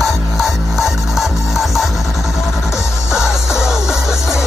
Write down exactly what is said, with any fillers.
(no speech)